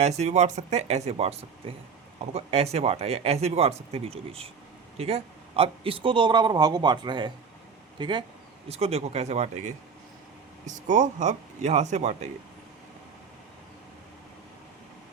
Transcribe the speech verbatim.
ऐसे भी बांट सकते हैं, ऐसे बांट सकते हैं, आपको ऐसे बांटा या ऐसे भी बांट सकते हैं बीचों बीच, ठीक है। अब इसको दो बराबर भागों बांट रहे हैं, ठीक है। इसको देखो कैसे बांटेंगे, इसको हम यहाँ से बांटेंगे,